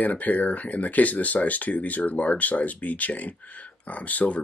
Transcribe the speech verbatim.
And a pair, in the case of this size two, these are large size bead chain, um, silver